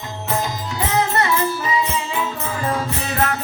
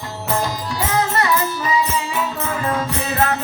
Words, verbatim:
దేవ స్మరణ కొడు